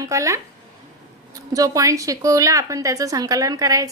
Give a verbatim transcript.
संकलन जो पॉइंट शिकवला आपण त्याचं संकलन करायचं।